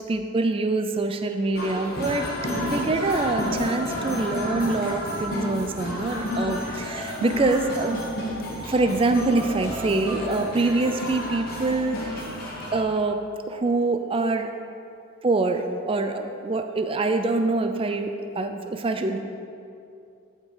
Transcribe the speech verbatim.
People use social media. But we get a chance to learn lot of things also, no? Uh, because uh, for example, if I say uh, previously people uh, who are poor, or what, I don't know if i uh, if I should